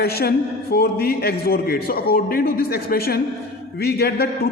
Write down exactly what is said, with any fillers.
expression for the X O R gate. So according to this expression, we get the truth